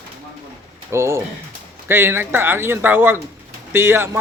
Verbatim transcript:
Oo. Kaya nagta ang inyong tawag, Tia